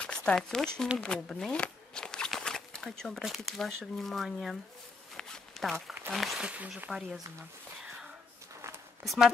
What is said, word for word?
Кстати, очень удобный. Хочу обратить ваше внимание. Так, там что-то уже порезано. Посмотрите.